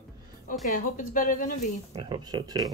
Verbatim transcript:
Okay, I hope it's better than a B. I hope so too.